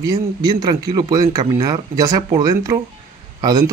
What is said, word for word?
bien, bien tranquilo pueden caminar, ya sea por dentro, adentro